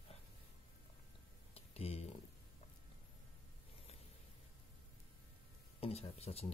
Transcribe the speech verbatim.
Jadi ini saya bisa sendiri.